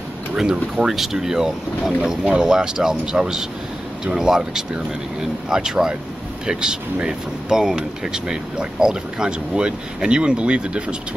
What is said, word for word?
In the recording studio on the, one of the last albums, I was doing a lot of experimenting, and I tried picks made from bone and picks made like all different kinds of wood, and you wouldn't believe the difference between